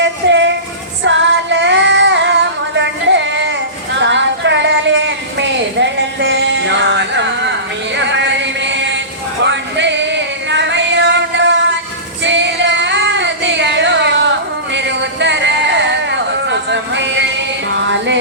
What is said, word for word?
சால முதண்டு நான் கடலின் மீதெழுந்து ஞானம் மிகவறிவேன் கொண்டு நமையோண்டான் சில திகளோ நிறுத்தர மாலை